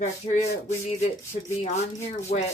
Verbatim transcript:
bacteria, we need it to be on here wet.